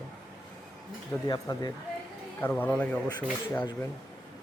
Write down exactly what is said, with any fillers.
যদি আপনাদের কারো ভালো লাগে অবশ্যই অবশ্যই আসবেন।